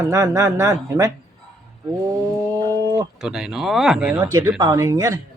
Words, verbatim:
นั่นนั่นนั่นเห็นไหมโอ้ตัวไหนเนาะตัวไหนเนาะเจ็ดหรือเปล่าเนี่ยอย่างเงี้ย